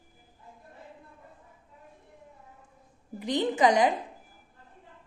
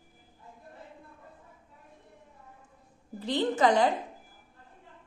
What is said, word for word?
green color,